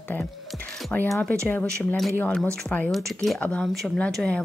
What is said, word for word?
है। और यहाँ पे जो है वो शिमला मेरी ऑलमोस्ट फ्राई हो चुकी है। अब हम शिमला जो है